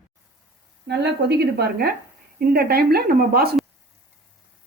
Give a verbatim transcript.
நல்லா கொதிக்குது பாருங்கள். இந்த டைமில் நம்ம பாசுமதி